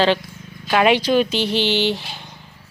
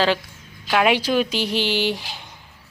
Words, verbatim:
तर काढायची होती ही